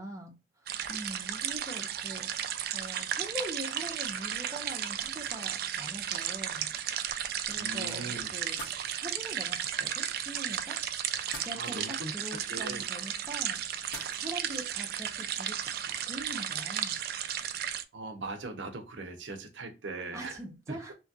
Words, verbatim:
음, 여기서 이렇게 어, 설명이 하는 물건하는 사고가 많아서 그래서 음. 그 사진을 남았었거든? 신문에서 지하철이 딱 들어올 시간이 되니까 사람들이 다 지하철 자리 딱 잡고 있는 거야. 어, 맞아. 나도 그래. 지하철 탈 때. 아 진짜?